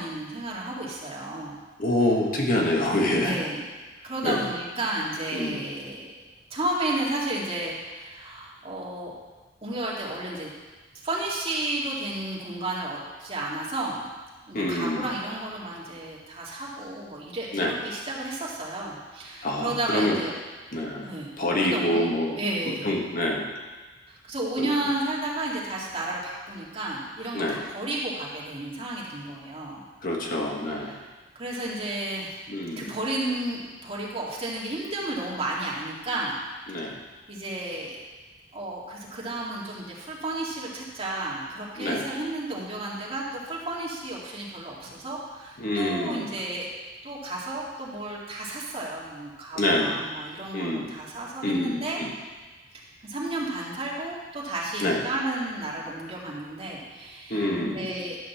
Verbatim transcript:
하는 생활을 하고 있어요. 오 특이하네요. 예. 네. 그러다 네. 보니까 인제 음. 처음에는 사실 이제 어 옮겨갈 때 원래 이제 퍼니쉬로 된 공간을 얻지 않아서 뭐 음. 가구랑 이런 거를 막 이제 다 사고 뭐 이래 네. 이렇게 시작을 했었어요. 아 그러다가 그러면 이제 네. 네. 버리고 뭐 예. 음, 네. 그래서 오 년 살다가 이제 다시 나라를 바꾸니까 이런 걸 다 네. 버리고 가게 되는 상황이 된 거예요. 그렇죠. 네. 그래서 이제 음. 그 버린 버리고 없애는 게 힘듦을 너무 많이 아니까 네. 이제 어 그래서 그다음은 좀 이제 풀 퍼니쉬를 찾자 그렇게 네. 해서 했는데 옮겨간 데가 또 풀 퍼니쉬 옵션이 별로 없어서 음. 또 이제 또 가서 또 뭘 다 샀어요. 뭐 가구나 네. 뭐 이런 음. 거 다 사서 했는데 음. 삼 년 반 살고 또 다시 네. 다른 나라로 옮겨갔는데 음. 네.